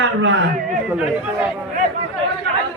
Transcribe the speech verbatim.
Right.